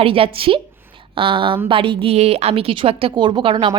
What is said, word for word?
বাড়ি যাচ্ছি। বাড়ি গিয়ে আমি কিছু একটা করব, কারণ আমার